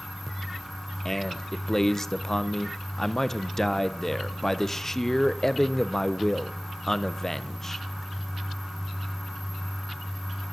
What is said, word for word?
and it blazed upon me, I might have died there by the sheer ebbing of my will, unavenged.